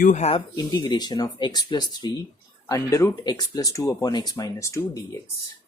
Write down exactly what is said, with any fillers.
you have integration of x plus three under root x plus two upon x minus two dx.